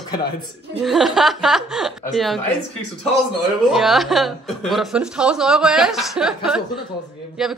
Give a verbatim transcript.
Keine Eins. Also ja, okay. Für Eins kriegst du tausend Euro. Ja. Oder fünftausend Euro echt. Kannst du auch hunderttausend geben. Ja, wir